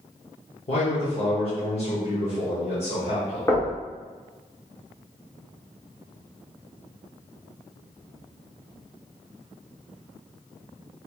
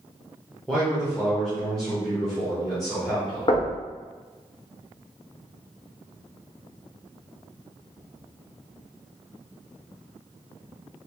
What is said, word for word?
Why were the flowers born so beautiful and yet so happy?